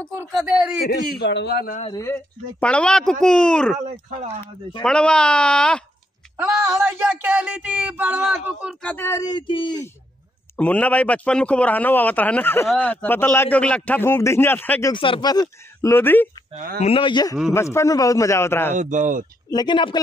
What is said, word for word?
कुकुर कदेरी थी पड़वा ना रे पड़वा कुकुर पड़वा हड़ा हड़ैया केली थी पड़वा कुकुर कदेरी थी। मुन्ना भाई बचपन में खूब रहना हुआ है ना पता लगा क्योंकि लट्ठा फूंक दी जाता है क्योंकि सर पर लोधी। मुन्ना भैया बचपन में बहुत मजा आता है बहुत बहुत। लेकिन आपका